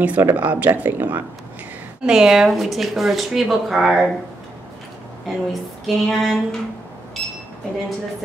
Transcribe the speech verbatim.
any sort of object that you want. There, we take a retrieval card and we scan it into the